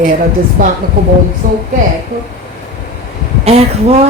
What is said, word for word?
Era desbattere come un socchetto. E qua